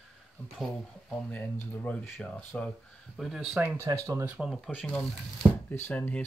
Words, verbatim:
and pull on the ends of the rotor shaft. So we'll do the same test on this one. We're pushing on this end here.